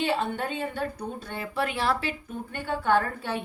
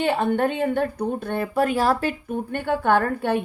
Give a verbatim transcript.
ये अंदर ही अंदर टूट रहे हैं, पर यहाँ पे टूटने का कारण क्या है